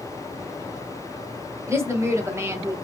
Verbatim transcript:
It is the mood of a man to